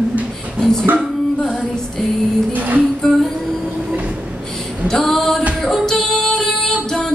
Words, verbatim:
is somebody's daily grind. Daughter, oh daughter.